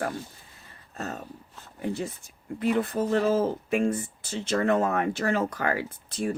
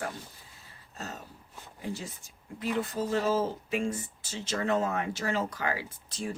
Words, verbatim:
them. Um, and just beautiful little things to journal on, journal cards to